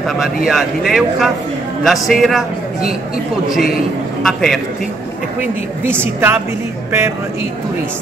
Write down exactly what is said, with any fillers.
Santa Maria di Leuca, la sera gli ipogei aperti e quindi visitabili per i turisti.